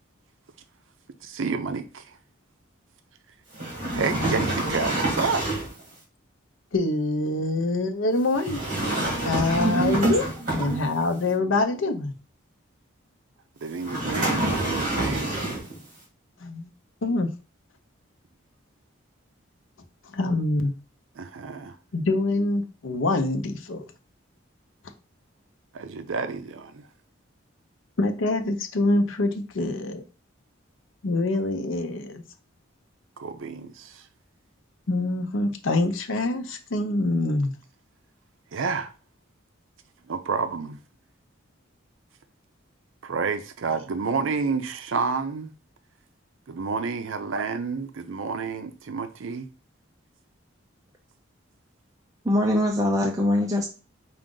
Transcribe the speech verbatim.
Good to see you, Monique. Hey, hey, what's up? Good morning. How are you? And how's everybody doing? Living with mm. Um, uh-huh. Doing wonderful. How's your daddy doing? My dad is doing pretty good. Really is. Cool beans. Mm-hmm. Thanks for asking. Yeah. No problem. Praise God. Good morning, Sean. Good morning, Helen. Good morning, Timothy. Good morning, Rosella. Good morning, Justin.